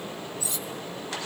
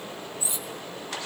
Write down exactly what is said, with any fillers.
(no speech)